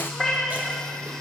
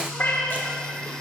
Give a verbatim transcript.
(no speech)